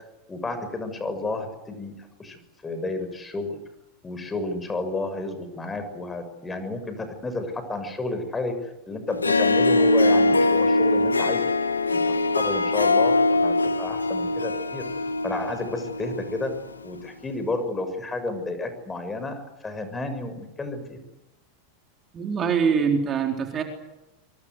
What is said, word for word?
وبعد كده إن شاء الله هتبتدي هتخش في دايرة الشغل، والشغل إن شاء الله هيضبط معاك، وهت يعني ممكن أنت تتنازل حتى عن الشغل الحالي اللي أنت بتكمله، هو يعني مش هو الشغل اللي أنت عايزه، أنت هتتخرج إن شاء الله وهتبقى أحسن من كده بكتير. فأنا عايزك بس تهدى كده وتحكي لي برضه لو في حاجة مضايقاك معينة فهمهاني ونتكلم فيها. والله انت انت فاهم